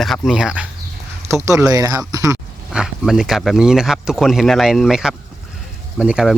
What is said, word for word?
นะครับนี่ฮะทุกต้นเลยนะครับอ่ะบรรยากาศแบบนี้นะครับทุกคนเห็นอะไรไหมครับบรรยากาศแบบ